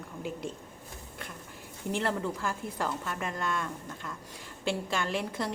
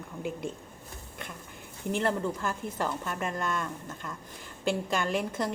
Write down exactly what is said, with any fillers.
ของเด็กๆค่ะทีนี้เรามาดูภาพที่สองภาพด้านล่างนะคะเป็นการเล่นเครื่อง